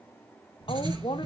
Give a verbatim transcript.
Oh, one